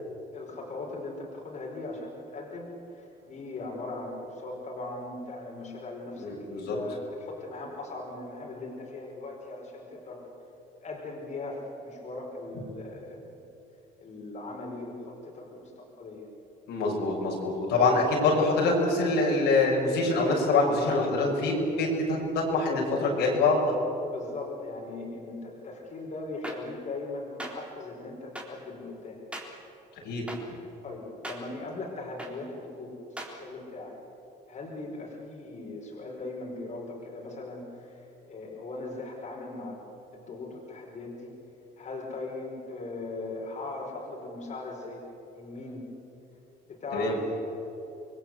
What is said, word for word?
الخطوات اللي انت بتاخدها دي عشان تتقدم دي عبارة عن كورسات طبعا، تعمل مشاريع لنفسك، بالظبط. بتحط مهام أصعب من المهام اللي انت فيها دلوقتي علشان تقدر تقدم بيها في مشوارك العملي وخطتك المستقبلية. مظبوط مظبوط. وطبعا اكيد برضه حضرتك نفس البوزيشن او نفس طبعا البوزيشن اللي حضرتك فيه بتطمح ان الفتره الجايه تبقى افضل. بالظبط، يعني انت التفكير ده بيخليك دايما محفز ان انت تتقدم لقدام. اكيد. طيب لما يقابلك تحديات وضغوط في الشغل بتاعك، هل بيبقى في سؤال دايما بيراودك كده مثلا آه، هو انا ازاي هتعامل مع الضغوط والتحديات دي؟ هل طيب آه، هعرف اطلب المساعده ازاي؟ من مين؟ بتاع تمام.